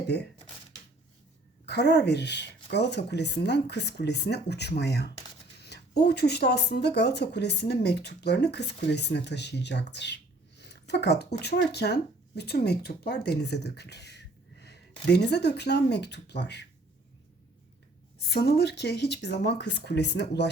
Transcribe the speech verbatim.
bir karar verir Galata Kulesi'nden Kız Kulesi'ne uçmaya. O uçuşta aslında Galata Kulesi'nin mektuplarını Kız Kulesi'ne taşıyacaktır. Fakat uçarken bütün mektuplar denize dökülür. Denize dökülen mektuplar sanılır ki hiçbir zaman Kız Kulesi'ne ulaşmayacak.